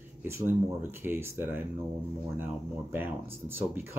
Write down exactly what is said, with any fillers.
It's really more of a case that I'm no more now more balanced. And so because